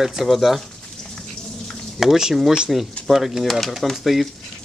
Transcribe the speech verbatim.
Вода. И очень мощный парогенератор там стоит.